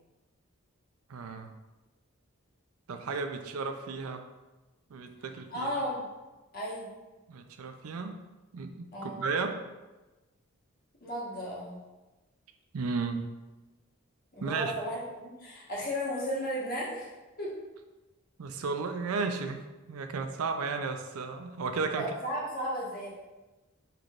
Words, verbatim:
آه. طب حاجة بيتشرب فيها، بيتاكل فيها؟ اه ايوه. بيتشرب فيها. م- اه كوباية. مجة اه. مم. بعرف ماشي. أغير. اخيرا وصلنا لبنان. بس والله ماشي، هي كانت صعبة يعني، بس هو كده كام كام؟ صعب صعبة ازاي؟